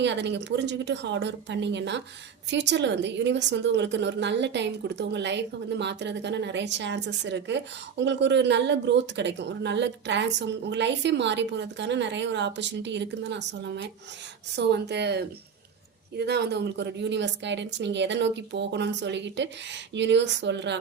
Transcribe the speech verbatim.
நீங்கள் அதை நீங்கள் புரிஞ்சுக்கிட்டு ஹார்ட் ஒர்க் பண்ணிங்கன்னா ஃப்யூச்சரில் வந்து யூனிவர்ஸ் வந்து உங்களுக்கு ஒரு நல்ல டைம் கொடுத்து உங்கள் லைஃப்பை வந்து மாற்றுறதுக்கான நிறைய சான்சஸ் இருக்குது. உங்களுக்கு ஒரு நல்ல க்ரோத் கிடைக்கும், ஒரு நல்ல ட்ரான்ஸ்ஃபார்ம், உங்கள் லைஃபே மாறி போகிறதுக்கான நிறைய ஒரு ஆப்பர்ச்சுனிட்டி இருக்குதுன்னு தான் நான் சொல்லுவேன். ஸோ வந்து இதுதான் வந்து உங்களுக்கு ஒரு யூனிவர்ஸ் கைடன்ஸ். நீங்கள் எதை நோக்கி போகணும்னு சொல்லிக்கிட்டு யூனிவர்ஸ் சொல்கிறாங்க.